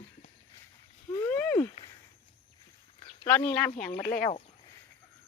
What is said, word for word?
รอบนี้น้ำแห้งหมดแล้ว